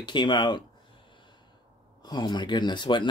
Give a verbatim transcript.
It came out, oh my goodness, what,